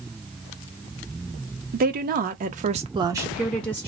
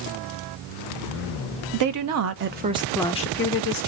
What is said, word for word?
They do not, at first blush, appear to destroy